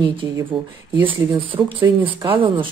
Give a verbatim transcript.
его, если в инструкции не сказано,